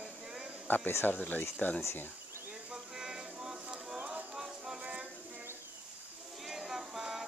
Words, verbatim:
a pesar de la distancia.